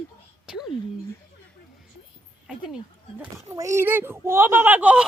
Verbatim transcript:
ও বাবা গো